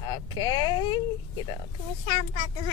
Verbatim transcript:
Oke, okay, gitu. Sampai